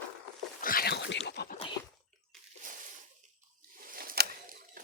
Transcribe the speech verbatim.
Akala ko di mapapatayin.